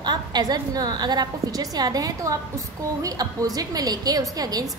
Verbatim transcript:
आप as a अगर आपको फीचर्स याद हैं तो आप उसको भी अपोजिट में लेके उसके अगेंस्ट